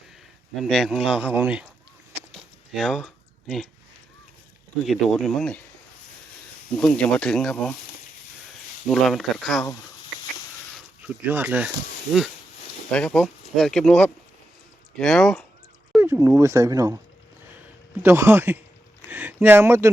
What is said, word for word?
น้ำแดงของเราครับผมนี่แถวนี่เพิ่งจะโดนไปมั้งนี่มันเพิ่งจะมาถึงครับผมดูรอยมันกัดข้าวสุดยอดเลยอือไปครับผมไปเก็บหนูครับแก้วจุกหนูไปใส่พี่น้องพี่ต้อยยางมาจน